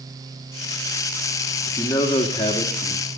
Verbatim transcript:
If you know those habits,